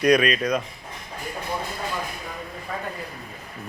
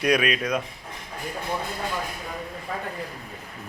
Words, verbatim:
ਕਿ ਰੇਟ ਇਹਦਾ